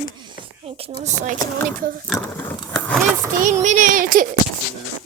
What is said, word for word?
I can also I can only put fifteen minutes.